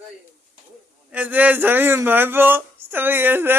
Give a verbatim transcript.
এই যে জমিন ভাইবো সবাই আছে